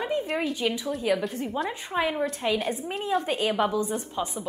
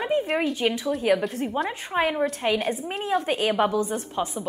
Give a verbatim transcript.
I'm going to be very gentle here because we want to try and retain as many of the air bubbles as possible.